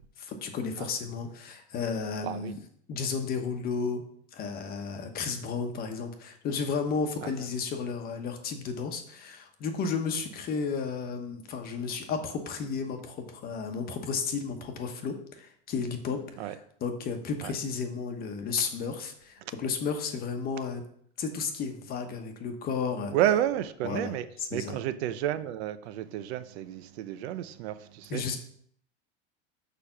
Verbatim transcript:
Faut- Tu connais forcément euh, Ah oui. Jason Derulo, euh, Chris Brown par exemple. Je me suis vraiment Ah, focalisé d'accord. sur leur, euh, leur type de danse. Du coup, je me suis créé, euh, enfin, je me suis approprié ma propre, euh, mon propre style, mon propre flow, qui est l'hip-hop. Ouais, Donc, euh, plus ouais. précisément le, le Smurf. Donc, le Smurf, c'est vraiment, euh, tu sais, tout ce qui est vague avec le corps. euh, Ouais, ouais, ouais, je connais, voilà, mais, c'est mais quand ça. j'étais jeune, euh, quand j'étais jeune, ça existait déjà le Smurf, tu Et sais? je,